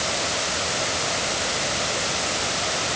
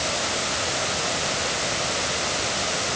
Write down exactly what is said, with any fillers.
(no speech)